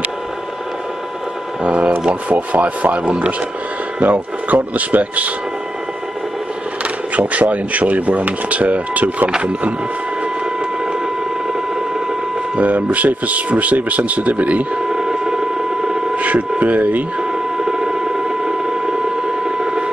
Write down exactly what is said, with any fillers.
uh, one forty-five five hundred. Now, according to the specs, which I'll try and show you, but I'm not uh, too confident in, um, receiver, receiver sensitivity should be